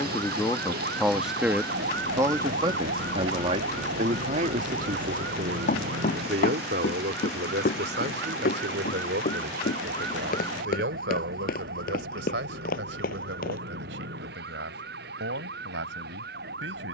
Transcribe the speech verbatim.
to the growth of college spirit, college athletics, and the like, in entire institutions of training. The young fellow looked at Modeste precisely as he would have looked at a sheep lithograph. The young fellow looked at Modeste precisely as he would have looked at a sheep lithograph. Or, latterly, Beatrice